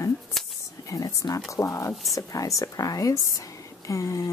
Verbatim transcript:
and it's not clogged. Surprise, surprise. And